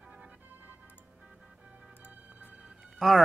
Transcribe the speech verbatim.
All right.